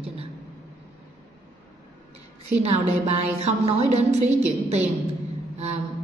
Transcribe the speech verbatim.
Khi nào đề bài không nói đến phí chuyển tiền, à,